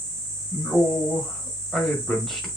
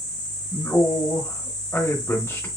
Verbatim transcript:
No, I had been